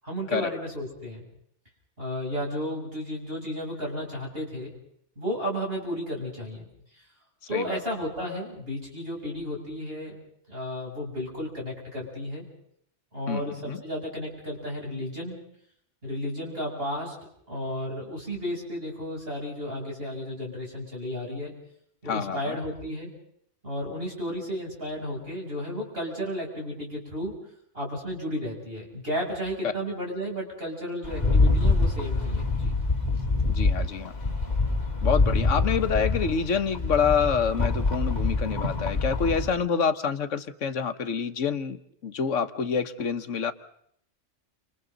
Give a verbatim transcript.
हम उनके बारे में करेक्ट। सोचते हैं। अ, या जो जो चीज़ जो चीज़ें वो करना चाहते थे, वो अब हमें पूरी करनी चाहिए। सही तो बात ऐसा है। होता है, बीच की जो पीढ़ी होती है अ, वो बिल्कुल कनेक्ट करती है हुँ, और हुँ। सबसे ज़्यादा कनेक्ट करता है रिलीजन, रिलीजन का पास्ट और उसी बेस पे देखो सारी जो आगे से आगे जो जनरेशन चली आ रही है, वो हाँ, हाँ, इंस्पायर्ड हाँ। होती है और उन्हीं स्टोरी से इंस्पायर्ड होके जो है वो कल्चरल एक्टिविटी के थ्रू आपस में जुड़ी रहती है। गैप चाहे क कितना भी बढ़ जाए बट कल्चरल जो एक्टिविटी है वो सेम ही है। जी। जी हाँ, जी हाँ। बहुत बढ़िया। आपने भी बताया कि रिलीजन एक बड़ा महत्वपूर्ण भूमिका निभाता है। क्या कोई ऐसा अनुभव आप साझा कर सकते हैं जहाँ पे रिलीजन जो आपको ये एक्सपीरियंस मिला